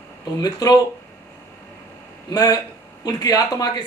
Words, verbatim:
तो मित्रों, मैं उनकी आत्मा की